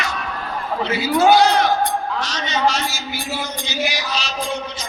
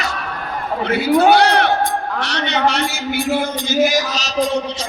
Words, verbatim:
और हिंदुओं आने वाली पीढ़ियों के लिए आपको